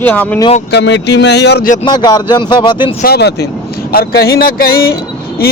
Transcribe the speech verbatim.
कि हमनियों कमेटी में ही और जितना गार्जियन सब हथिन सब हथिन और कहीं ना कहीं